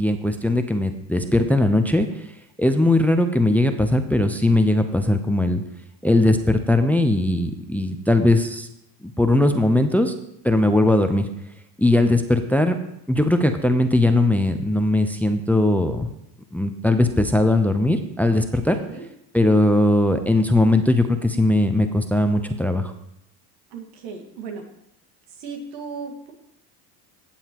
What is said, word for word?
Y en cuestión de que me despierta en la noche, es muy raro que me llegue a pasar, pero sí me llega a pasar como el, el despertarme y, y tal vez por unos momentos, pero me vuelvo a dormir. Y al despertar, yo creo que actualmente ya no me, no me siento tal vez pesado al dormir, al despertar, pero en su momento yo creo que sí me, me costaba mucho trabajo. Ok, bueno, si tú